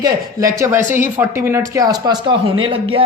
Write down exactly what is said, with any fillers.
ठीक है, लेक्चर वैसे ही चालीस मिनट के आसपास का होने लग गया।